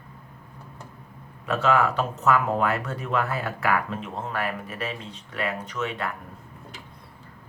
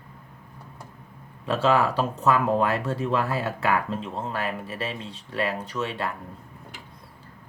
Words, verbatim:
แล้วก็ต้องคว่ำเอาไว้เพื่อที่ว่าให้อากาศมันอยู่ข้างในมันจะได้มีแรงช่วยดัน